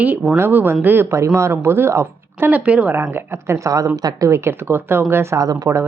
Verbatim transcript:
உணவு வந்து பரிமாறும்போது அத்தனை பேர் வராங்க. அத்தனை சாதம் தட்டு வைக்கிறதுக்கு ஒருத்தவங்க, சாதம் போட